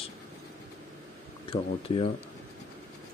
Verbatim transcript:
quarante et un